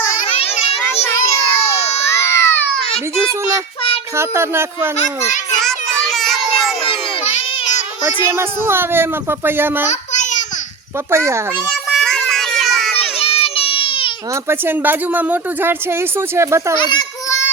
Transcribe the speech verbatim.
બીજું શું ના ખાતર નાખવાનું પછી એમાં શું આવે એમાં પપૈયામાં પપૈયા આવે હા પછી એની બાજુમાં મોટું ઝાડ છે એ શું છે બતાવો.